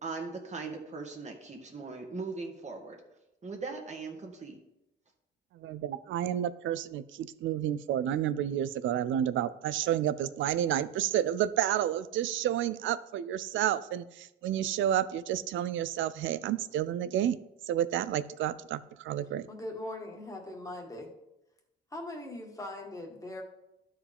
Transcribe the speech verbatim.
I'm the kind of person that keeps moving forward. And with that, I am complete. I love that. I am the person that keeps moving forward. I remember years ago I learned about that showing up is ninety-nine percent of the battle, of just showing up for yourself. And when you show up, you're just telling yourself, hey, I'm still in the game. So with that, I'd like to go out to Doctor Carla Gray. Well, good morning and happy Monday. How many of you find it very